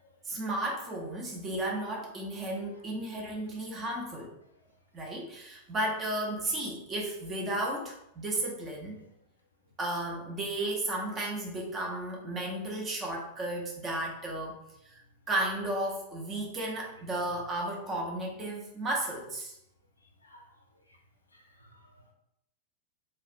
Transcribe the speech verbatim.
Smartphones, they are not inher- inherently harmful, right? But um, see, if without discipline, um, they sometimes become mental shortcuts that uh, kind of weaken the our cognitive muscles.